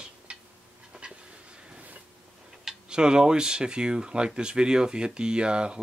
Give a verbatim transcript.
So as always, if you like this video, if you hit the uh,